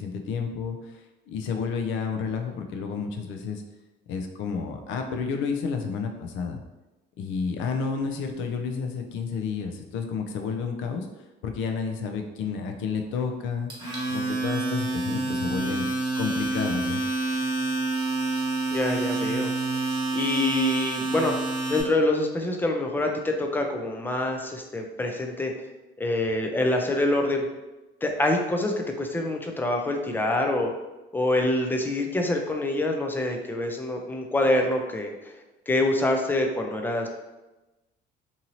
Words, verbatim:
suficiente tiempo y se vuelve ya un relajo porque luego muchas veces es como, ah, pero yo lo hice la semana pasada y, ah, no, no es cierto, yo lo hice hace quince días, entonces como que se vuelve un caos porque ya nadie sabe quién, a quién le toca, como que todas estas situaciones pues, se vuelven complicadas, ¿no? Ya, ya veo. Y bueno, dentro de los espacios que a lo mejor a ti te toca como más este, presente, eh, el hacer el orden, te- ¿hay cosas que te cuesten mucho trabajo el tirar o, o el decidir qué hacer con ellas? No sé, de que ves uno- un cuaderno que, que usaste cuando eras